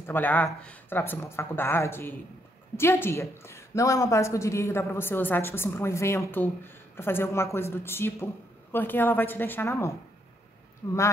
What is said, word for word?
trabalhar, sei lá, pra faculdade, dia a dia. Não é uma base que eu diria que dá pra você usar, tipo assim, pra um evento, pra fazer alguma coisa do tipo, porque ela vai te deixar na mão. Mas